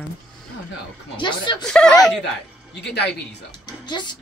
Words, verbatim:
Oh no, come on. Just Why would, I, why would I do that? You get diabetes though. Just